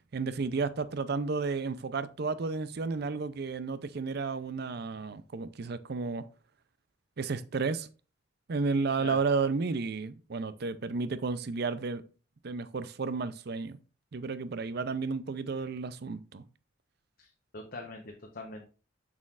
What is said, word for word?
En definitiva, estás tratando de enfocar toda tu atención en algo que no te genera una, como quizás como ese estrés en el- a la hora de dormir y, bueno, te permite conciliar de, de mejor forma el sueño. Yo creo que por ahí va también un poquito el asunto. Totalmente, totalmente.